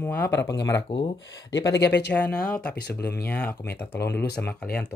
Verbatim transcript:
Semua para penggemar aku di P tiga P Channel, tapi sebelumnya aku minta tolong dulu sama kalian tuh.